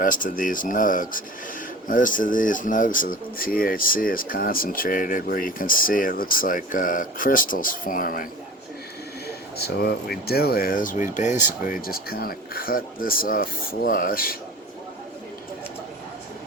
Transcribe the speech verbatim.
Rest of these nugs. Most of these nugs of T H C is concentrated where you can see it looks like uh, crystals forming. So what we do is we basically just kind of cut this off flush.